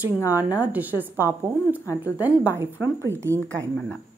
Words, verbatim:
இன்ட்ரெஸ்டிங்கான டிஷ்ஷஸ் பார்ப்போம். until then, bye from Preeti in Kaimana.